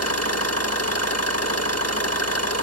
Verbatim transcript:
(no speech)